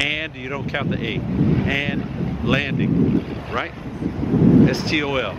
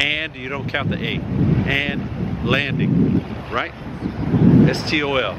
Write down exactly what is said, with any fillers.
and you don't count the A, and landing, right? S T O L.